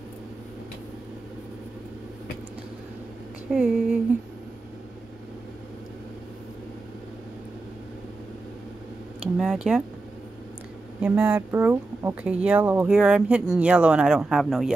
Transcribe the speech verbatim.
Okay. You mad yet? You mad, bro? Okay, yellow. Here I'm hitting yellow and I don't have no yellow.